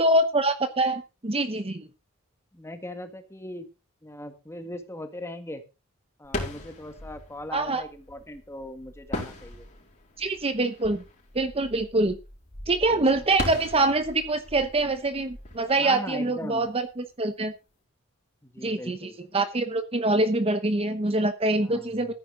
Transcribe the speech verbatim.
तो थोड़ा पता है। जी जी जी मैं कह रहा था कि क्विज विज तो होते रहेंगे। आ, मुझे थोड़ा सा कॉल आ हाँ रहा हाँ है एक इम्पोर्टेंट, तो मुझे जाना चाहिए। जी जी बिल्कुल बिल्कुल बिल्कुल। ठीक है, मिलते हैं कभी, सामने से भी क्विज खेलते हैं, वैसे भी मजा ही हाँ आती हाँ है, हम लोग एकदम। बहुत बार क्विज खेलते हैं। जी जी जी बिल्कुल। जी जी, काफी हम लोग की नॉलेज भी बढ़ गई है, मुझे लगता है एक दो हाँ चीजें